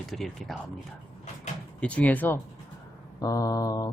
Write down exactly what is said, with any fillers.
들이 이렇게 나옵니다. 이 중에서 어